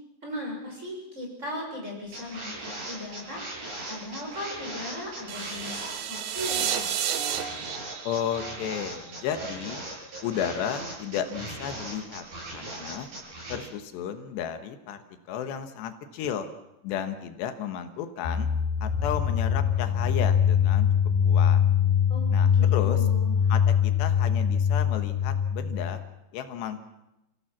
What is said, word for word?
Kenapa sih kita tidak bisa melihat udara, padahal kan udara ada di seperti kita? Oke, jadi udara tidak bisa dilihat karena tersusun dari partikel yang sangat kecil dan tidak memantulkan atau menyerap cahaya dengan cukup kuat. Oh Nah, begitu. terus mata kita hanya bisa melihat benda yang memantulkan